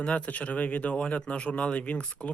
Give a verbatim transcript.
Це черговий відеоогляд на журнали Wings Club.